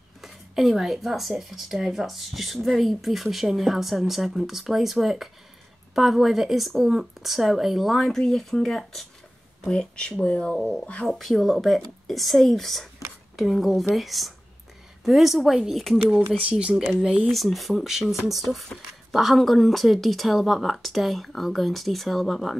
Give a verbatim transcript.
Anyway, that's it for today. That's just very briefly showing you how seven segment displays work. By the way, there is also a library you can get, which will help you a little bit. It saves doing all this. There is a way that you can do all this using arrays and functions and stuff, but I haven't gone into detail about that today. I'll go into detail about that